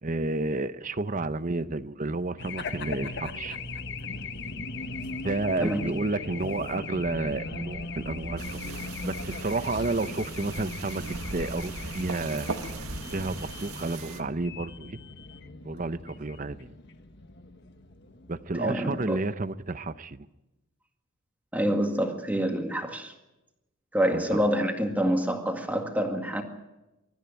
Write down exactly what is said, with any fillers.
آه، شهرة عالمية زي ما بيقولوا، اللي هو سمك ال- الحبش. ده بيقول لك ان هو اغلى نوع من انواع السمك. بس بصراحة انا لو شفت مثلا سمكة قاروص فيها فيها بطروخ، انا بقول عليه برضو ايه، بقول عليه كافيار عادي. بس الاشهر اللي هي سمكة الحبش دي. ايوه بالظبط، هي الحبش. كويس، الواضح انك انت مثقف في اكتر من حاجه.